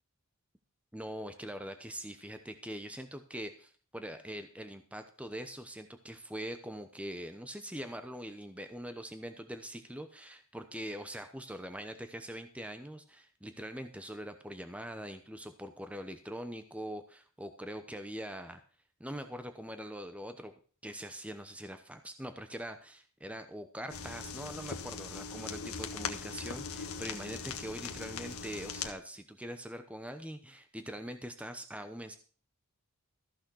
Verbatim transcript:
No, es que la verdad que sí, fíjate que yo siento que por el, el impacto de eso, siento que fue como que, no sé si llamarlo el inve- uno de los inventos del siglo, porque, o sea, justo, ¿verdad? Imagínate que hace veinte años literalmente solo era por llamada, incluso por correo electrónico, o creo que había, no me acuerdo cómo era lo, lo otro que se hacía, no sé si era fax, no, pero es que era, era, o cartas, no, no me acuerdo, ¿verdad? Cómo era el tipo de comunicación, pero imagínate que hoy literalmente, o sea, si tú quieres hablar con alguien, literalmente estás a un mes.